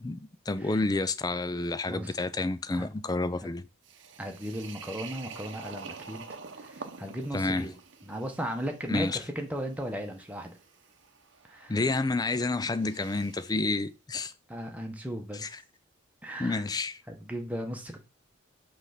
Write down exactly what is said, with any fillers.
طب قول لي يا اسطى على الحاجات بص، بتاعتها يمكن ه- نجربها في ه- البيت. هتجيب المكرونة مكرونة قلم أكيد. هتجيب نص تمام. كيلو. أنا بص، أنا هعمل لك كمية ماشي. تكفيك أنت وأنت والعيلة، مش لوحدك. ليه يا عم، انا عايز انا وحد كمان، انت في ايه؟ ه- هنشوف بس. ماشي. هتجيب نص كيلو.